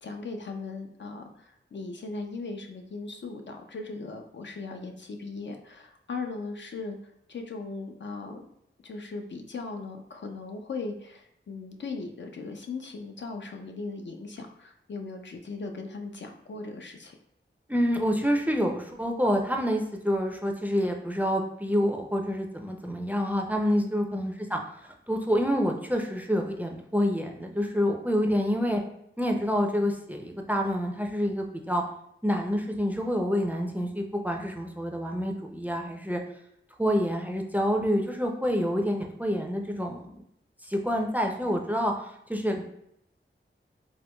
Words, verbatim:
讲给他们，呃，你现在因为什么因素导致这个博士要延期毕业。二呢，是这种，呃，就是比较呢，可能会，嗯，对你的这个心情造成一定的影响，你有没有直接地跟他们讲过这个事情？嗯，我其实是有说过，他们的意思就是说，其实也不是要逼我，或者是怎么怎么样哈。他们的意思就是可能是想督促因为我确实是有一点拖延的，就是会有一点因为你也知道这个写一个大论文，它是一个比较难的事情，你是会有畏难情绪，不管是什么所谓的完美主义啊，还是拖延，还是焦虑，就是会有一点点拖延的这种习惯在。所以我知道就是